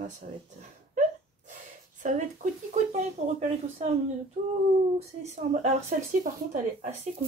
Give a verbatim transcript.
Là, ça va être... ça va être coûte-coûte pour repérer tout ça au milieu de tout ces symboles. Alors celle-ci, par contre, elle est assez compliquée.